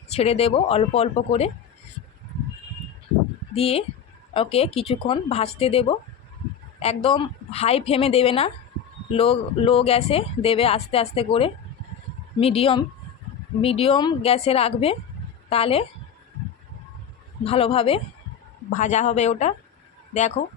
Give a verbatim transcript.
ছেড়ে দেব অল্প অল্প করে, দিয়ে ওকে কিছুক্ষণ ভাজতে দেব। একদম হাই ফ্লেমে দেবে না, লো লো গ্যাসে দেবে, আস্তে আস্তে করে মিডিয়াম মিডিয়াম গ্যাসে রাখবে, তাহলে ভালোভাবে ভাজা হবে ওটা। দেখো